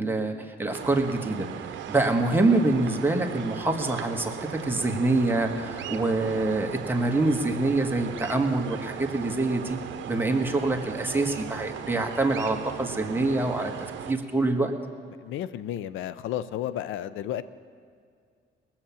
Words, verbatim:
ال الأفكار الجديدة، بقى مهم بالنسبة لك المحافظة على صحتك الذهنية والتمارين الذهنية زي التأمل والحاجات اللي زي دي، بما إن شغلك الأساسي بع بيعتمد على الطاقة الذهنية وعلى التفكير طول الوقت؟ م مِيّة في المِيّة بقى خلاص هو بقى دلوقتي